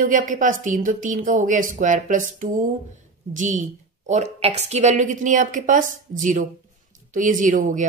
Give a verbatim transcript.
हो गया आपके पास तीन, तो तीन का हो गया स्क्वायर प्लस टू जी, और x की वैल्यू कितनी है आपके पास जीरो, तो ये जीरो हो गया।